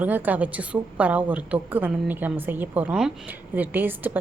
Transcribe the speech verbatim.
முருங்கைக்காய் வச்சு சூப்பராக ஒரு தொக்கு வந்து இன்றைக்கி நம்ம செய்ய போகிறோம். இது டேஸ்ட்டு